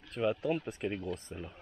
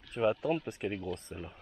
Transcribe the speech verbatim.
Tu vas attendre parce qu'elle est grosse celle-là.